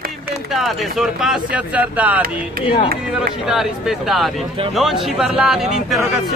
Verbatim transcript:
Inventate sorpassi azzardati, limiti di velocità rispettati, non ci parlate di interrogazioni